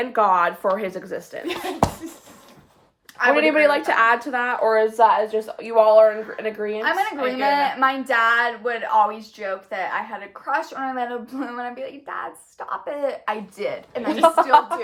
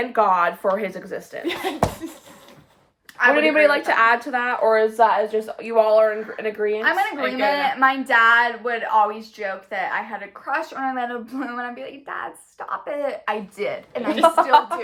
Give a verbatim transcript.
thank God for his existence. I would anybody like to add to that, or is that is just you all are in, in agreement? I'm in agreement. My dad would always joke that I had a crush on Orlando Bloom, and I'd be like, Dad, stop it. I did, and I still do.